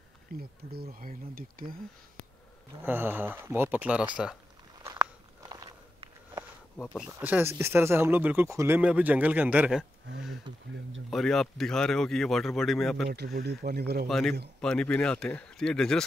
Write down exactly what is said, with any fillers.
Leopard और हाइना दिखते हैं। हाँ हाँ हाँ, बहुत पतला रास्ता है, बहुत पतला। अच्छा, इस, इस तरह से हम लोग बिल्कुल खुले में अभी जंगल के अंदर हैं। हाँ, बिल्कुल खुले में जंगल। और ये आप दिखा रहे हो कि ये वाटर बॉडी में यहाँ पर वाटर बॉडी पानी भरा पानी पानी पीने आते हैं। तो ये डेंजरस